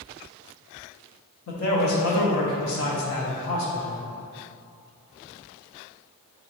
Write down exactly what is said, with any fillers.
But there was other work besides that at the hospital.